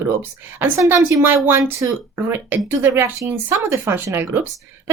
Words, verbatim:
groups. And sometimes you might want to re- do the reaction in some of the functional groups, but